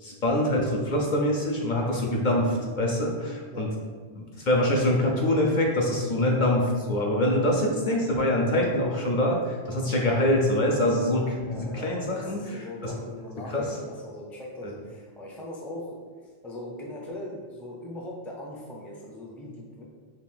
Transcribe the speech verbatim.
Das Band halt so pflastermäßig und dann hat das so gedampft, weißt du? Und das wäre wahrscheinlich so 'n Cartoon-Effekt, dass es so nicht dampft so. Aber wenn du das jetzt denkst, da war ja 'n Titan auch schon da, das hat sich ja geheilt, so, weißt du? Also, so k diese kleinen Ja, Sachen, das wurde das dann so krass. nachgebildet. Also, ich check das. Ja. Aber ich fand das auch also, generell so überhaupt der Anfang jetzt, also, wie die